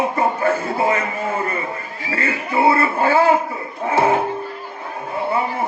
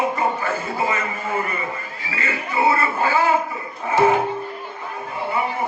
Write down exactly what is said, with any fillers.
হৃদয় মোর মৃত্যুর ভয়ত